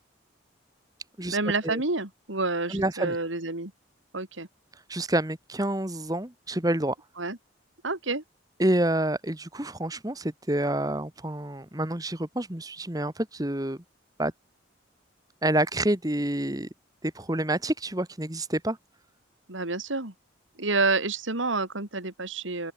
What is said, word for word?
Même Jusqu'à la mes famille? Ou heu, même la juste, famille. heu, les amis? OK. Jusqu'à mes quinze ans, j'ai pas eu le droit. Ouais. Ah OK. Et heu et du coup, franchement, c'était, heu, enfin, maintenant que j'y repense, je me suis dit: «Mais en fait, heu, bah, elle a créé des des problématiques, tu vois, qui n'existaient pas». Bah, bien sûr et heu et justement, heu, comme tu allais pas chez, heu